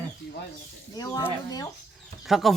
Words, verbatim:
เดี๋ยวเอาเดี๋ยวเขาก็